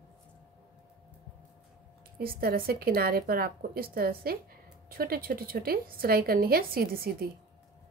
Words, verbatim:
इस तरह से किनारे पर आपको इस तरह से छोटे छोटे छोटे सिलाई करनी है, सीधी सीधी।